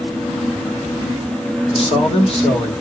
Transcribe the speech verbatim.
Saw them selling